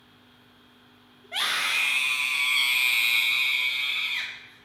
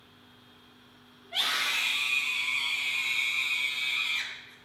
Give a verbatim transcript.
(no speech)